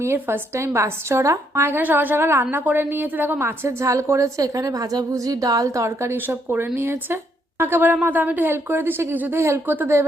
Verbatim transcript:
মেয়ের first time বাস চড়া। মা এখানে সকাল সকাল রান্না করে নিয়েছে, দেখো মাছের ঝাল করেছে, এখানে ভাজাভুজি ডাল তরকারি সব করে নিয়েছে। মাকে বলে মা আমি একটু হেল্প করে দিই, সে কিছুতেই হেল্প করতে দেবে